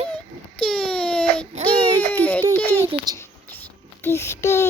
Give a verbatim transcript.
Gel gel gel.